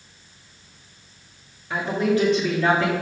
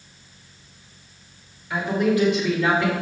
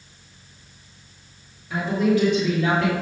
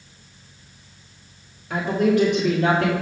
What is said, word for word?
I believed it to be nothing